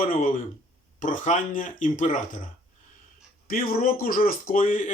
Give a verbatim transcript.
виконували прохання імператора. Півроку жорсткої